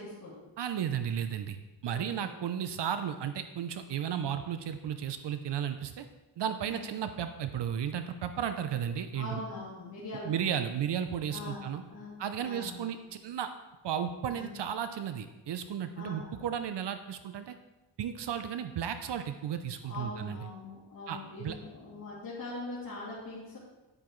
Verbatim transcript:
ఆ! లేదండి. లేదండి. మరీ నాకు కొన్ని సార్లు అంటే కొంచెం ఏవైనా మార్పులు, చేర్పులు చేసుకొని తినాలనిపిస్తే దాని పైన చిన్న పెప్ ఇప్పుడు ఏంటంటారు పెప్పర్ అంటారు కదండీ! ఏంటి అవునవును. మిరియాల పొడి. మిరియాలు, మిరియాల ఆ! పొడేసుకుంటాను. ఆ! అది గాని ఆ! వేసుకొని చిన్న ప ఉప్పనేది చాలా చిన్నది ఏసుకున్నట్టుంటే ఉప్పు ఆ! కూడా నేనెలా తీసుకుంటా అంటే పింక్ సాల్ట్ గాని, బ్లాక్ సాల్ట్ ఎక్కువగా తీసుకుంటూ ఉంటానండి. అవునవును. ఆ! అవును. ఈ బ్లా మధ్య కాలంలో చాలా పింక్స్